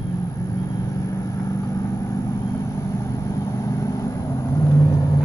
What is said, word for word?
(no speech)